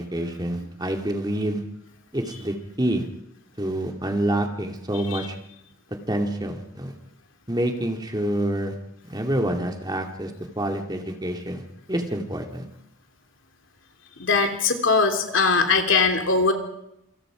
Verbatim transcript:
communication. I believe it's the key to unlocking so much potential, you know. Making sure everyone has access to quality education is important. That's a cause uh, I can over.